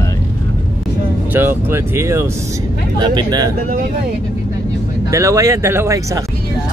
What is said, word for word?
Chocolate Hills. Lapit na. Dalawa yan, dalawa exact.